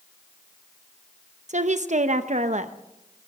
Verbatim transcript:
So he stayed after I left.